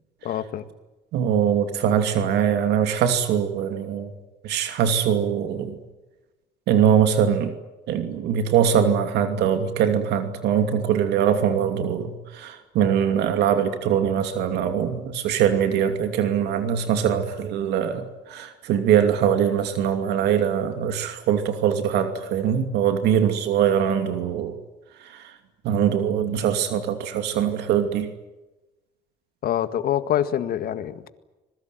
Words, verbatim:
اه فاهم. وما بيتفاعلش معايا، أنا مش حاسه يعني، مش حاسه إن هو مثلا بيتواصل مع حد أو بيكلم حد. هو ممكن كل اللي يعرفهم برضه من ألعاب إلكتروني مثلا أو سوشيال ميديا، لكن مع الناس مثلا في ال في البيئة اللي حواليه مثلا أو مع العيلة مش خلطه خالص بحد، فاهمني؟ هو كبير مش صغير، عنده عنده اتناشر سنة تلتاشر سنة في الحدود دي. اه طب هو كويس ان يعني